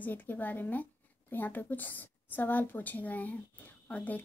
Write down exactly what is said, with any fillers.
मस्जिद के बारे में। तो यहाँ पे कुछ सवाल पूछे गए हैं और देख